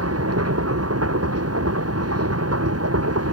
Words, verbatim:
(no speech)